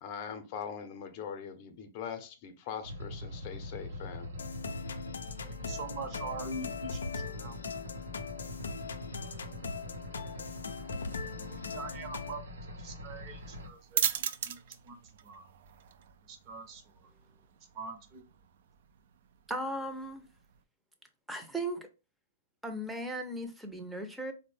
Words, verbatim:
I am following the majority of you. Be blessed, be prosperous, and stay safe, fam. Thank you so much, Ari. Appreciate you, man. Diana, welcome to the stage. Uh, is there anything that you want to uh, discuss or respond to? Um, I think a man needs to be nurtured